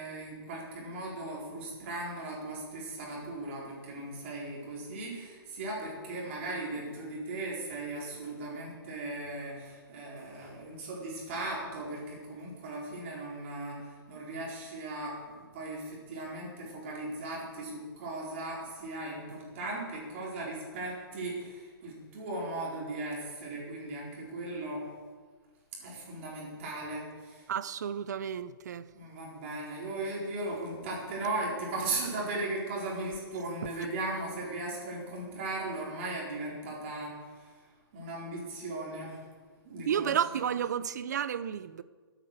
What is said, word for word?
in qualche modo frustrando la tua stessa natura perché non sei così, sia perché magari dentro di te sei assolutamente eh, insoddisfatto perché comunque alla fine non, non riesci a poi effettivamente focalizzarti su cosa sia importante e cosa rispetti il tuo modo di essere, quindi anche quello è fondamentale. Assolutamente. Va bene, io, io lo contatterò e ti faccio sapere che cosa mi risponde, vediamo se riesco a incontrarlo, ormai è diventata un'ambizione. Io però ti voglio consigliare un libro.